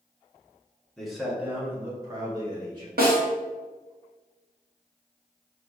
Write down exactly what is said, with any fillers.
They sat down and looked proudly at each other.